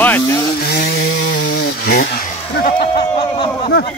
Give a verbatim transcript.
What?